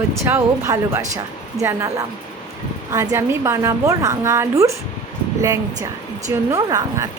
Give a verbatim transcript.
শুভেচ্ছা ও ভালোবাসা জানালাম। আজ আমি বানাবো রাঙা আলুর ল্যাংচা। এর জন্য রাঙা